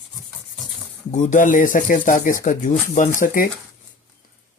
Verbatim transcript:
गूदा ले सकें ताकि इसका जूस बन सके।